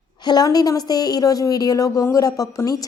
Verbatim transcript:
Hello అండి, నమస్తే. ఈరోజు వీడియోలో గోంగూర పప్పుని